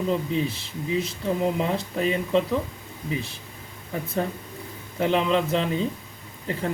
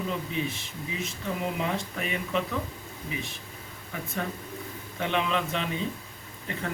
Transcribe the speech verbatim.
হলো বিশ, বিশতম মাস, তাই এন কত? বিশ। আচ্ছা, তাহলে আমরা জানি এখানে